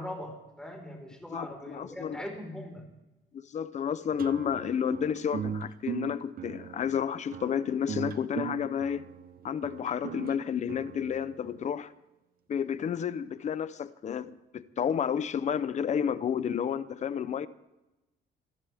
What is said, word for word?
ربط، فاهم؟ هي مش لغه بالظبط عربيه، انا هي اصلا بتاعتهم هم. بالظبط انا اصلا لما اللي وداني سيوه كان حاجتين، ان انا كنت عايز اروح اشوف طبيعه الناس هناك، وتاني حاجه بقى ايه، عندك بحيرات الملح اللي هناك دي، اللي هي انت بتروح ب- بتنزل بتلاقي نفسك آه، بتعوم على وش المايه من غير اي مجهود، اللي هو انت فاهم المايه